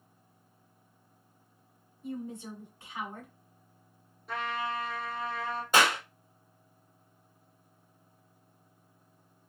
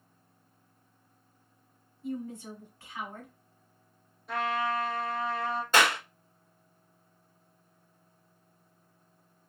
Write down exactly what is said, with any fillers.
You miserable coward.